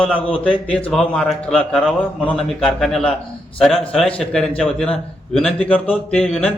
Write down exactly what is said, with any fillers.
लागू होतंय तेच भाव महाराष्ट्राला करावा म्हणून आम्ही कारखान्याला सगळ्या सगळ्या शेतकऱ्यांच्या वतीनं विनंती करतो. ते विनंती